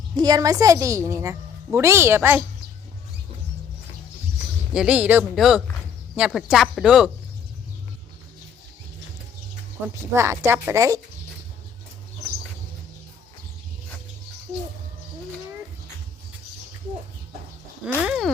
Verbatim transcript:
เฮียนไม่ใช่ดีนี่นะบุรีอะไปอย่าลี่เด้อมันเด้อยัดเพิ่นจับไปเด้อคนผีบ้าจับไปได้อืม